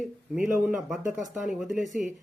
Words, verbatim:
మీలో ఉన్న బద్ధకస్తాన్ని వదిలేసి